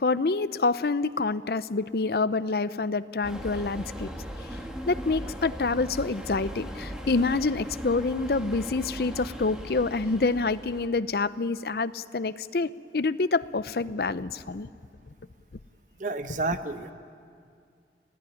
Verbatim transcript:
For me, it's often the contrast between urban life and the tranquil landscapes that makes a travel so exciting. Imagine exploring the busy streets of Tokyo and then hiking in the Japanese Alps the next day. It would be the perfect balance for me. Yeah, exactly.